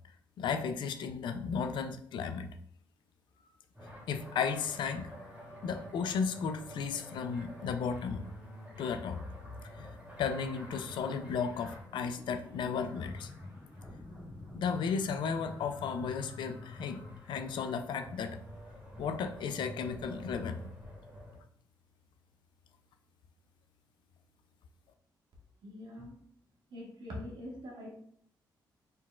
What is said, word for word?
Life exists in the northern climate. If ice sank, the oceans could freeze from the bottom to the top, turning into solid block of ice that never melts. The very survival of our biosphere hang- hangs on the fact that water is a chemical rebel. Yeah, it really is the